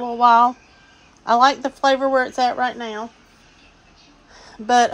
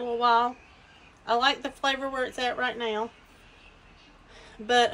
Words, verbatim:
a while. I like the flavor where it's at right now. But